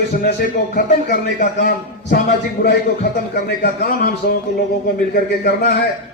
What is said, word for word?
इस नशे को खत्म करने का काम, सामाजिक बुराई को खत्म करने का काम हम सब लोगों को मिलकर के करना है।